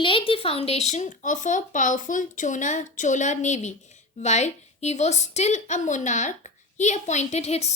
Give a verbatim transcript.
laid the foundation of a powerful Chola, Chola navy. While he was still a monarch, he appointed his